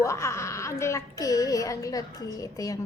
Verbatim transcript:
Wow, ang laki, ang laki. Ito yung